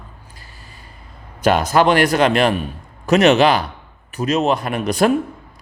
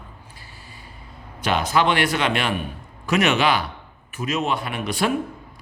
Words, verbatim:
자, 사 번에 해석하면 그녀가 두려워하는 것은